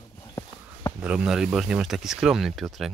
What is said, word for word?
Drobna ryba, już nie masz taki skromny, Piotrek.